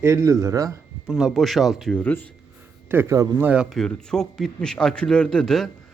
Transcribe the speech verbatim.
elli lira. Bununla boşaltıyoruz. Tekrar bununla yapıyoruz. Çok bitmiş akülerde de